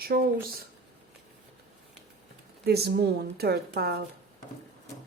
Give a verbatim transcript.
chose this moon third pile